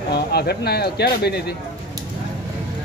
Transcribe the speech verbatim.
આ ઘટના ક્યારે બની હતી?